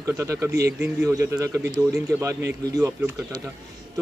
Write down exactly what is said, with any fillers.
करता था, कभी एक दिन भी हो जाता था, कभी दो दिन के बाद मैं एक वीडियो अपलोड करता था। तो